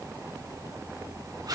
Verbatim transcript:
(no speech)